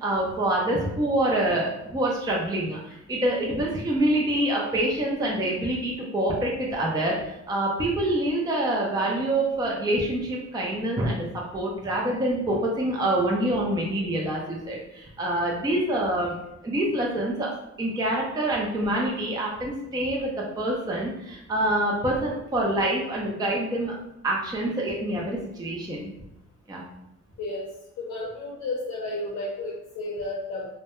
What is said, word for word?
uh, for others who are uh, who are struggling. It uh, it builds humility, uh, patience, and the ability to cooperate with others. Uh, people live the value of uh, relationship, kindness, and support rather than focusing uh, only on material, as you said. Uh, these um these lessons uh, in character and humanity often stay with the person, uh, person for life and guide them actions in every situation. Yeah. Yes, to conclude this, that I would like to say that uh,